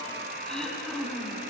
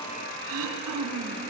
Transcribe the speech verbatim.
(no speech)